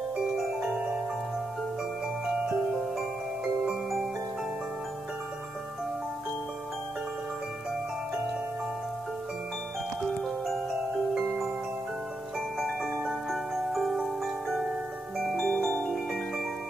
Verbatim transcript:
(no speech)